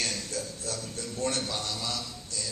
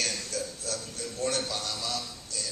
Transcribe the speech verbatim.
And I've been born in Panama.